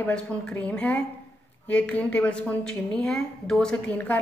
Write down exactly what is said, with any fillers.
tablespoon cream है, ये तीन टेबलस्पून चीनी है, दो से तीन का